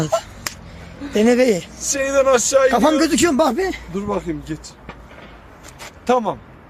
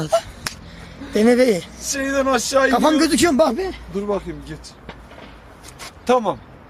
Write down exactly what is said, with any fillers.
B M W'yi. Şeyden aşağı in. Kafam gözüküyor mu? Bak bir. Dur bakayım geç. Tamam.